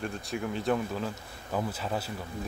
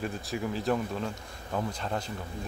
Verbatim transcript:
그래도 지금 이 정도는 너무 잘하신 겁니다.